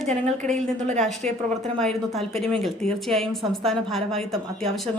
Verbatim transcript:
ജനങ്ങൾക്കിടയിൽ നിന്നുള്ള രാഷ്ട്രീയ പ്രവർത്തനമായിരുന്നു താല്പര്യമെങ്കിൽ തീർച്ചയായും സംസ്ഥാന ഭാരവാഹിത്വം അത്യാവശ്യം